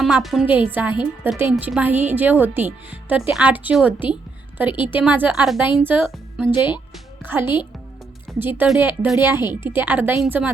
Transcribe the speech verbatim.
मापून घ्यायचं आहे। तर त्यांची बाही जे होती तर ती आठची होती, तर इथे माझं अर्धा इंच म्हणजे खाली जी तळी धडी आहे तिथे अर्धा इंच